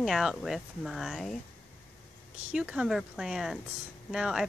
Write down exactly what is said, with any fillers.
out with my cucumber plant. Now I